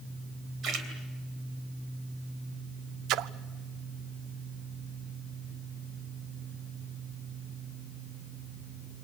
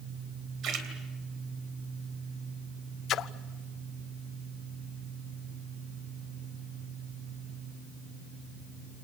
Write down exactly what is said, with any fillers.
(no speech)